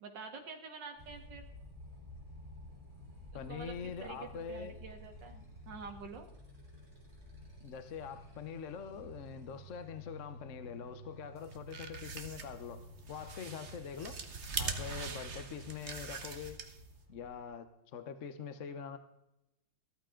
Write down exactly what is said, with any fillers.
बता दो कैसे बनाते हैं फिर। उसको मतलब किस पनीर तरीके आप, से तैयार किया जाता है। हाँ हाँ बोलो। जैसे आप पनीर ले लो, दो सौ या तीन सौ ग्राम पनीर ले लो, उसको क्या करो छोटे छोटे पीसेस में काट लो। वो आपके हिसाब से देख लो, आप बड़े पीस में रखोगे या छोटे पीस में सही बनाना।